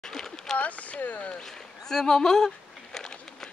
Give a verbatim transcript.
Was? Sue Mama?